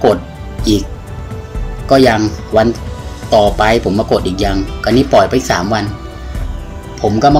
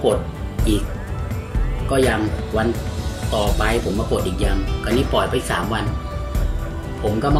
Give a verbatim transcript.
กดอีกก็ยังวันต่อไปผมมากดอีกยังคราวนี้ปล่อยไปสามวันผมก็มา